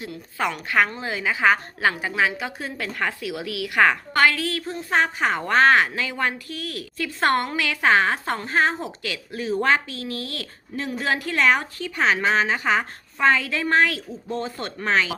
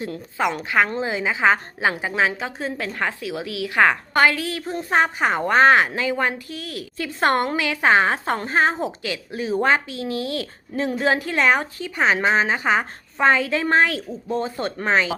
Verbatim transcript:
ถึงสองครั้งเลยนะคะหลังจากนั้นก็ขึ้นเป็นพระศิวลีค่ะออยลี่เพิ่งทราบข่าวว่าในวันที่สิบสองเมษายนสองพันห้าร้อยหกสิบเจ็ดหรือว่าปีนี้หนึ่งเดือนที่แล้วที่ผ่านมานะคะไฟได้ไหม้อุโบสถใหม่